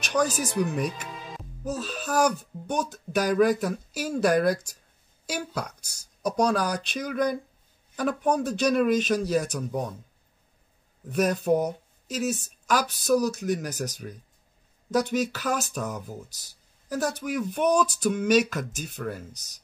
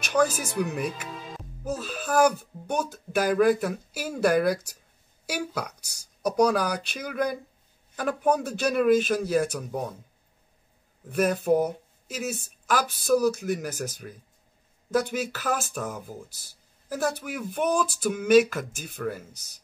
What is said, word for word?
choices we make will have both direct and indirect impacts upon our children and upon the generation yet unborn. Therefore, it is absolutely necessary that we cast our votes and that we vote to make a difference.